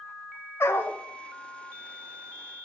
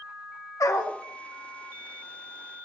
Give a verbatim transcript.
(no speech)